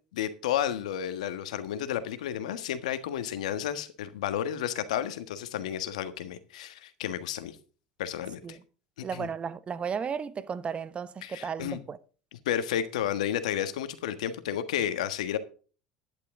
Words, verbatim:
de todo lo de la los argumentos de la película y demás, siempre hay como enseñanzas, eh, valores rescatables, entonces también eso es algo que me que me gusta a mí, personalmente. Sí. La, bueno, las, las voy a ver y te contaré entonces qué tal después. Perfecto, Andreina, te agradezco mucho por el tiempo. Tengo que a seguir